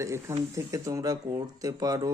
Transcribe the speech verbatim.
এখান থেকে তোমরা করতে পারো